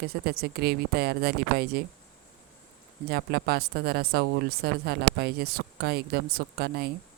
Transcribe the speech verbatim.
कसं त्याची ग्रेव्ही तयार झाली पाहिजे, म्हणजे आपला पास्ता जरासा ओलसर झाला पाहिजे, सुक्का एकदम सुक्का नाही.